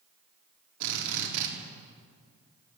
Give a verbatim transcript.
(no speech)